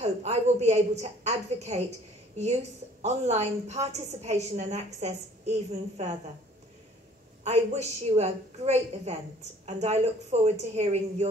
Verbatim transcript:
hope I will be able to advocate youth online participation and access even further. I wish you a great event, and I look forward to hearing your